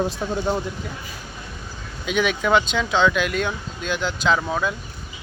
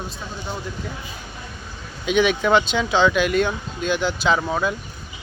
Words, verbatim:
ব্যবস্থা করে দাও ওদেরকে। এই যে দেখতে পাচ্ছেন টয়োটা এলিয়ন দুই হাজার চার মডেল।